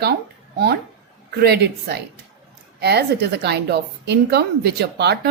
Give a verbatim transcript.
count on credit side, as it is a kind of income which a partner